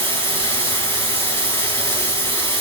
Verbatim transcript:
(no speech)